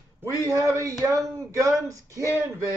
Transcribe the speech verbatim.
We have a Young Guns canvas.